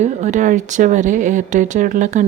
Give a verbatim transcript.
ഒരാഴ്ച വരെ air tight ആയിട്ടുള്ള